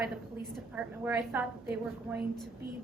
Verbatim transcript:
by the police department, where I thought that they were going to be